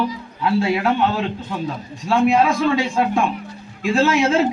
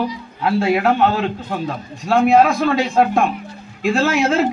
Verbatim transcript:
அந்த இடம் அவருக்கு சொந்தம். இஸ்லாமிய அரசனுடைய சட்டம். இதெல்லாம் எதற்கு